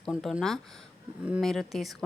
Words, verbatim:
తీసుకుంటున్నా. మీరు తీసుకు